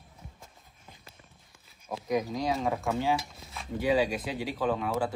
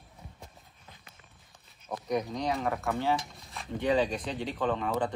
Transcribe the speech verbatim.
Oke, ini yang ngerekamnya J ya guys ya. Jadi kalau ngawur atau